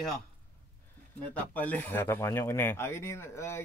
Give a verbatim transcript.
Ya. Natap pala. Natap banyak ini. Hari ini uh,